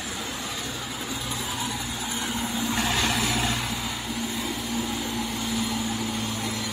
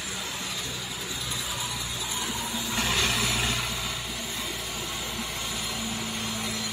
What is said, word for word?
(no speech)